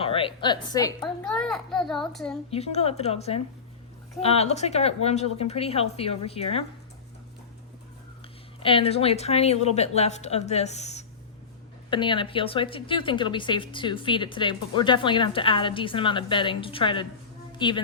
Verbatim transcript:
All right, let's see. I'm gonna let the dogs in. You can go let the dogs in. Okay. Uh, it looks like our worms are looking pretty healthy over here. And there's only a tiny little bit left of this banana peel, so I do think it'll be safe to feed it today, but we're definitely gonna have to add a decent amount of bedding to try to even